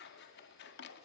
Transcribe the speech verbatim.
(no speech)